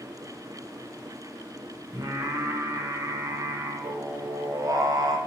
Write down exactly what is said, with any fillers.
(no speech)